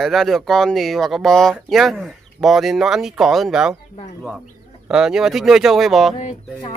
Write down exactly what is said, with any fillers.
Ra được con thì hoặc là bò nhá. Bò thì nó ăn ít cỏ hơn phải không? Vâng. À, nhưng mà thích nuôi trâu hay bò?